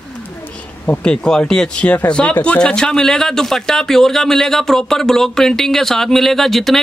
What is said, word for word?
Okay, quality अच्छी है, fabric सब कुछ अच्छा मिलेगा। दुपट्टा प्योर का मिलेगा, प्रॉपर ब्लॉक प्रिंटिंग के साथ मिलेगा। जितने